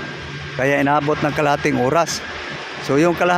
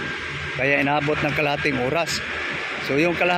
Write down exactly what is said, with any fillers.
Kaya inaabot ng kalahating oras. So yung kalahating